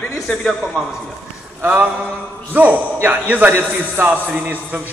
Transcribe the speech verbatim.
René ist ja wieder, komm, machen wir es wieder. Ähm, so, ja, ihr seid jetzt die Stars für die nächsten fünf